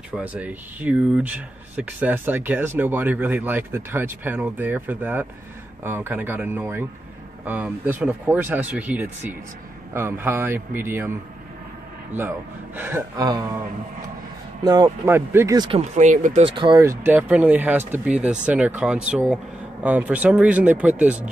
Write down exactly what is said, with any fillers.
which was a huge success, I guess. Nobody really liked the touch panel there for that. Um, kind of got annoying. Um, this one, of course, has your heated seats. Um, high, medium, low. um, now, my biggest complaint with this car is definitely has to be the center console. Um, for some reason, they put this